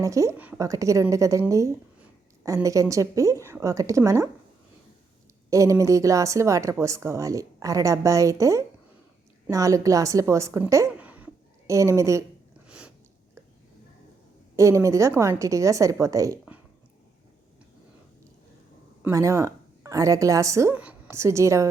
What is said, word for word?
మనకి ఒకటికి రెండు కదండి, అందుకని చెప్పి ఒకటికి మనం ఎనిమిది గ్లాసులు వాటర్ పోసుకోవాలి. అర డబ్బా అయితే నాలుగు గ్లాసులు పోసుకుంటే ఎనిమిది ఎనిమిదిగా క్వాంటిటీగా సరిపోతాయి. మనం అర గ్లాసు సుజీ రవ్వ